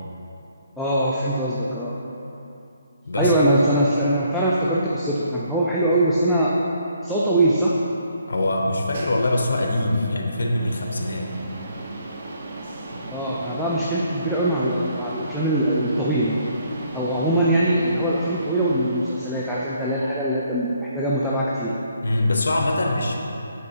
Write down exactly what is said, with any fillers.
آه، آه، فهمت قصدك آه. أيوه بس. أنا س أنا س أنا فعلًا افتكرت قصته، كان هو حلو أوي بس أنا بس هو طويل صح؟ هو مش فاكر والله بس هو قديم يعني فيلم من الخمسينات. آه، أنا بقى مشكلتي كبيرة أوي مع ال مع الأفلام ال الطويلة، أو عمومًا يعني اللي هو الأفلام الطويلة والمسلسلات، عارف أنت اللي هي الحاجة اللي هي بتبقى محتاجة متابعة كتير. إمم، بس هو عامةً مش